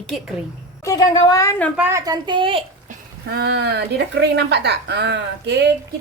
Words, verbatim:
Sikit kering. Okey kawan-kawan, nampak cantik? Ha, dia dah kering nampak tak? Ha, okey,